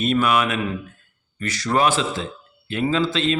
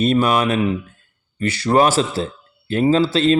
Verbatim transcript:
ഈമാനൻ വിശ്വാസത്തെ. എങ്ങനത്തെ ഈമാൻ?